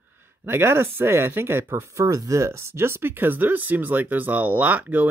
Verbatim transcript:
And I gotta say, I think I prefer this, just because there seems like there's a lot going